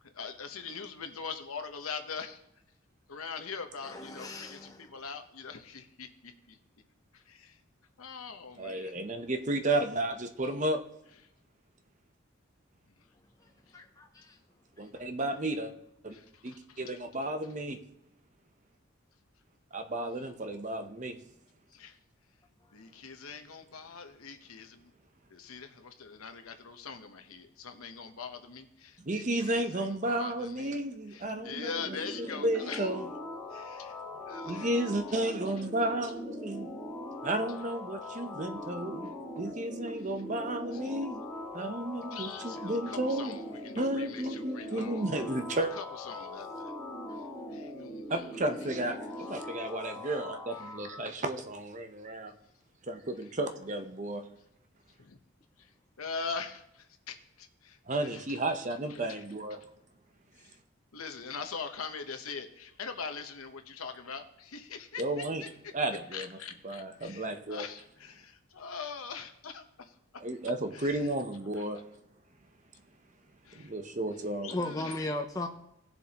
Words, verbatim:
I, I see the news has been throwing some articles out there around here about, you know, freaking some people out, you know. Oh, oh, yeah, ain't nothing to get freaked out about. Just put them up. One thing about me, though, these kids ain't gonna bother me. I bother them before they bother me. These kids ain't gonna bother. These kids, see that? What's that? Now they got that old song in my head. Something ain't gonna bother me. These kids ain't gonna bother me. I don't yeah, know there you go. These kids ain't gonna bother me. I don't know what you've been told. These kids ain't gonna bother me. I don't know what you've been told. We can do a remix too. A couple songs. I'm trying to figure out. I'm trying to figure out why that girl got them little tight shorts on, running around, trying to put them truck together, boy. Uh, Honey, she hot shot them things, boy. Listen, and I saw a comment that said, "Ain't nobody listening to what you talking about." Yo, ain't that it, girl? Must be fine. A black girl. Hey, that's a pretty woman, boy. Little shorts on. What, want me out, Tom?